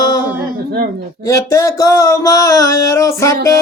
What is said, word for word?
এতে কো মায়ের সাথে